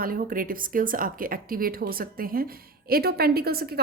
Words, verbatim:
वाले हो, creative skills आपके एक्टिवेट हो सकते हैं। एट ऑफ पेंटिकल्स के